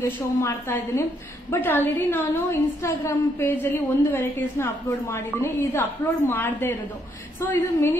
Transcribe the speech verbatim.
Show ಮಾಡ್ತಾ ಇದ್ದೀನಿ. But already ನಾನು ಇನ್ಸ್ಟಾಗ್ರಾಮ್ ಪೇಜ್ ಅಲ್ಲಿ ಒಂದು ವೆರೈಟೀಸ್ ನ ಅಪ್ಲೋಡ್ ಮಾಡಿದ್ದೀನಿ. ಇದು ಅಪ್ಲೋಡ್ ಮಾಡದೇ ಇರೋದು. ಸೊ ಇದು ಮಿನಿ